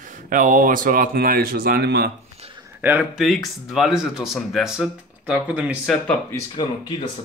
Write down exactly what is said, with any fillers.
Evo, ovo vas vjerojatno najviše zanima. R T X dvadeset osamdeset, tako da mi setup iskreno kida sa